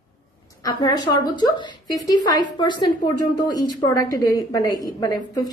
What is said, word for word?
আপনারা সর্বোচ্চ পঞ্চাশ পার্সেন্ট পর্যন্ত ইচ প্রোডাক্টে মানে মানে